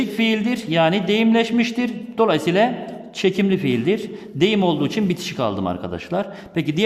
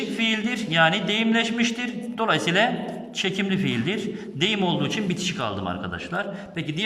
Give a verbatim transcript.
fiildir. Yani deyimleşmiştir. Dolayısıyla çekimli fiildir. Deyim olduğu için bitişik aldım arkadaşlar. Peki diğer